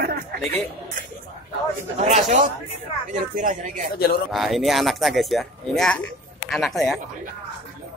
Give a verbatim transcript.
Niki. Nah ini anaknya guys ya. Ini anaknya ya.